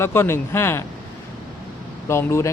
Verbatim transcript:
แล้วก็หนึ่งห้าลองดูนะ